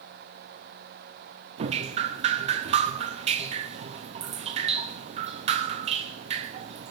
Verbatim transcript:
(no speech)